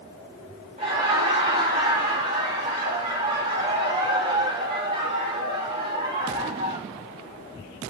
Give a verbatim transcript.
(no speech)